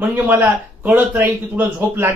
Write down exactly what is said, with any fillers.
म्हणजे मला कळत राहील की तुला झोप लागली